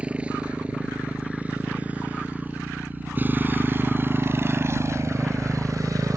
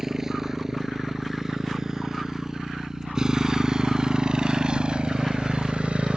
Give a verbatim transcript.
(no speech)